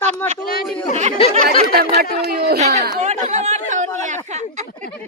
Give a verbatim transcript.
తమ్మ to you.